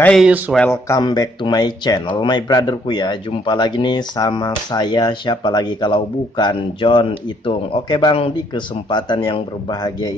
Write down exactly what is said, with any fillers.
Guys, welcome back to my channel, my brotherku ya. Jumpa lagi nih sama saya, siapa lagi kalau bukan John Itung. Oke bang, di kesempatan yang berbahagia